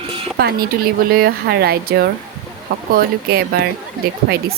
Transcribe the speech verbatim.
পানী তুলিবলৈ অহা ৰাইজৰ সকলোকে এবাৰ দেখুৱাই দিছোঁ।